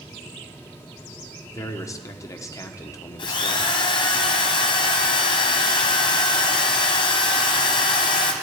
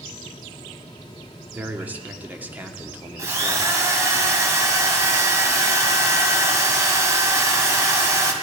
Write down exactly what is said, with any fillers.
Very respected ex-captain told me the story.